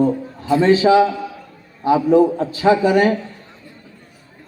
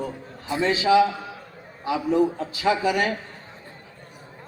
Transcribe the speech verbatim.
तो हमेशा आप लोग अच्छा करें